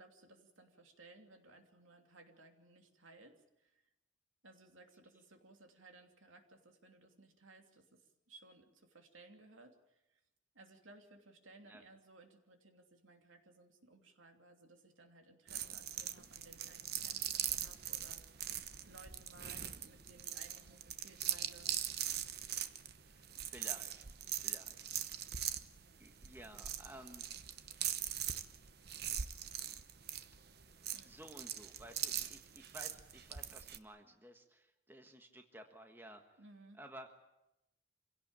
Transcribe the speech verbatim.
Glaubst du, das ist dann Verstellen, wenn du einfach nur ein paar Gedanken nicht teilst? Also sagst du, das ist so ein großer Teil deines Charakters, dass wenn du das nicht teilst, dass es schon zu Verstellen gehört? Also ich glaube, ich würde Verstellen dann ja. eher so interpretieren, dass ich meinen Charakter so ein bisschen umschreibe. Also dass ich dann halt Interesse an denen habe, an denen ich eigentlich keine Interesse habe oder Leute mag, mit denen ich eigentlich nicht so viel teile. Vielleicht, vielleicht. Ja, ähm... so und so, weißt du, ich, ich, weiß, ich weiß, was du meinst, das, das ist ein Stück dabei, ja, mhm. aber